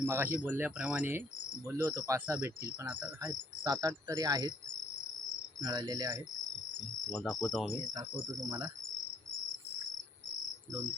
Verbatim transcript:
मगाशी बोलल्याप्रमाणे बोललो होतो पाच सहा भेटतील, पण आता आहेत सात आठ तरी आहेत, मिळालेले आहेत. तुम्हाला दाखवतो आम्ही, दाखवतो तुम्हाला. दोन